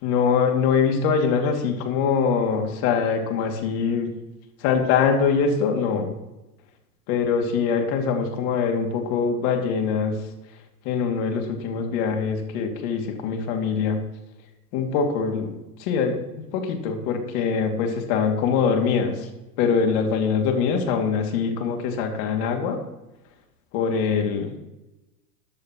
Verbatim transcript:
No, no he visto ballenas así como, sa- como así saltando y esto, no. Pero sí alcanzamos como a ver un poco ballenas en uno de los últimos viajes que, que hice con mi familia. Un poco, sí, un poquito, porque pues estaban como dormidas, pero las ballenas dormidas aún así como que sacan agua por el,